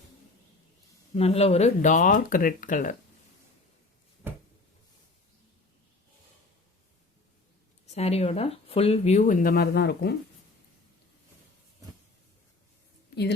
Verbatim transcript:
நல்ல ஒரு dark red colour. சாரியோட ஃபுல் வியூ இந்த மாதிரி தான் இருக்கும்.